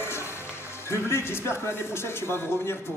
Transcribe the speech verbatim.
Public, j'espère que l'année prochaine, tu vas revenir pour...